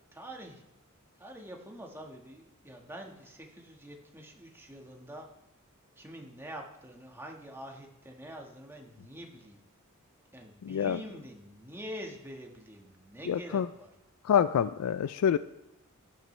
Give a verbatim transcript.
Tarih, tarih yapılmaz abi. Bir, ya ben bin sekiz yüz yetmiş üç yılında kimin ne yaptığını, hangi ahette ne yazdığını ben niye bileyim? Yani Ya bileyim de niye ezbere bileyim? Ne ya gerek kan var? kankam e, şöyle